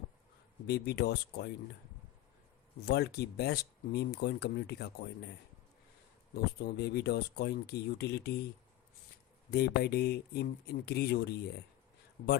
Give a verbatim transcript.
Baby DOS coin world की best meme coin community का coin है। दोस्तों बेबी डॉस कॉइन की utility day by day increase हो रही है, बढ़